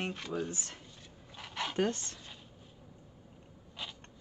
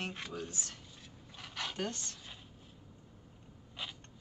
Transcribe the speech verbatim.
think was this.